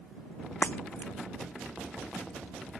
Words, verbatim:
(no speech)